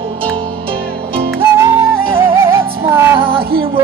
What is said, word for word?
That's my hero.